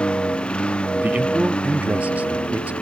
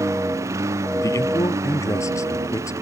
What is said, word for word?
The import and address is equipped